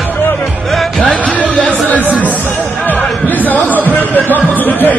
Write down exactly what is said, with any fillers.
Thank you, Your Excellencies. Please, I want to bring the couple to the table.